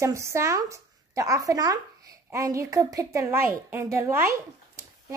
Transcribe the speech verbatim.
some sounds, the off and on, and you could pick the light. And the light,